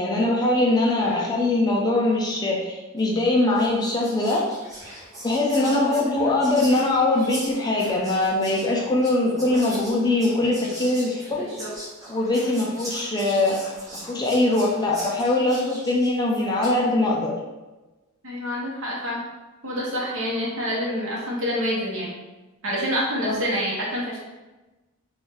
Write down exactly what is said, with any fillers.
يعني انا بحاول ان انا اخلي الموضوع مش مش دايم معايا بالشكل ده، بحيث ان انا برضه اقدر ان انا اعوض بيتي بحاجه، ما, ما يبقاش كله كل مجهودي وكل تفكيري في الشغل وبيتي ما فيهوش ما فيهوش اي روح. لا، بحاول اظبط بين هنا وهنا على قد ما اقدر. ايوه عندك حق فعلا، هو ده الصح، يعني احنا لازم اصلا كده نوازن يعني علشان اصلا نفسنا، يعني حتى مش